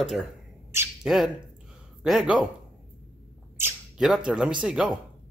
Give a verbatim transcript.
Up there. Go ahead. Go ahead, go. Get up there. Let me see. Go.